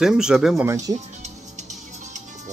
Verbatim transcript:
tym, żeby, momencik,